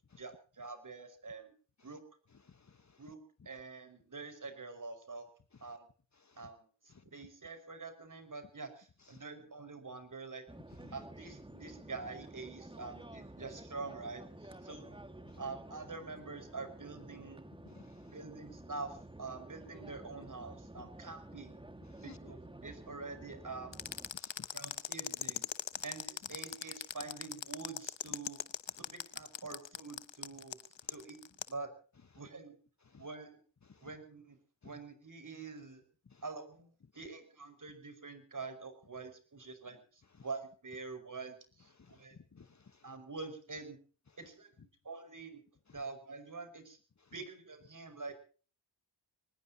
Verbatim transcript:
Ja- Jabez and Brooke. Brooke, and there is a girl also. Um, um, Stacy. I forgot the name, but yeah, there's only one girl. Like, uh, this this guy is um is just strong, right? So, um, other members are building building stuff, uh, building their own house, um, camping. Because it's already um around evening, and Ace is finding woods to to pick up or food to to eat. But when when when when he is alone, he encountered different kind of wild species like wild bear, wild wild um, wolf, and it's not only the wild one; it's bigger than him. Like